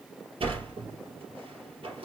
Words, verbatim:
(no speech)